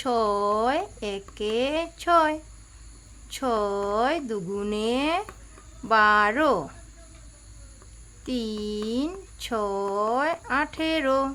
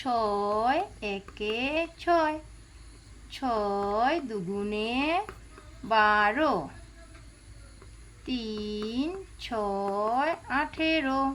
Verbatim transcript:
ছয় একে ছয়, ছয় দুগুণে বারো, তিন ছয় আঠেরো।